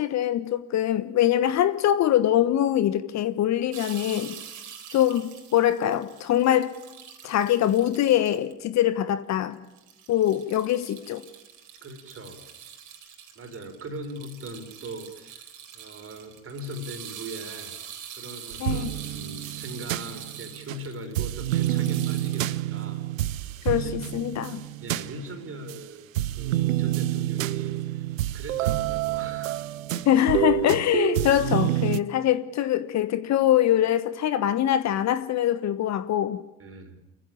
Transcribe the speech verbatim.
사실은 쪼끔 왜냐면 한쪽으로 너무 이렇게 몰리면은 좀 뭐랄까요? 정말 자기가 모두의 지지를 받았다고 여길 수 있죠. 그렇죠. 맞아요. 그런 어떤 또 어, 당선된 이후에 그런 네. 생각에 치우쳐가지고 더 패착에 빠지게 된다. 그럴 수 있습니다. 예, 윤석열 그 전 대통령이 그랬잖아요. 그렇죠. 그 사실 투, 그 득표율에서 차이가 많이 나지 않았음에도 불구하고